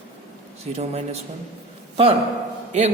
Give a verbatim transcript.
zero minus one. પણ એક